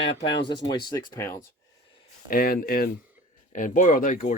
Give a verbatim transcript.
half pounds. This one weighs six pounds. And, and, and boy, are they gorgeous.